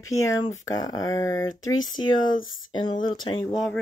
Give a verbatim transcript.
p m We've got our three seals and a little tiny walrus.